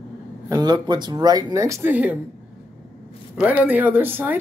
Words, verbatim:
And look what's right next to him. Right on the other side.